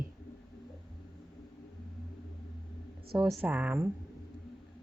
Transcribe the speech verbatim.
โซ่สาม